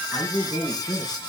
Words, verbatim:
I will go first.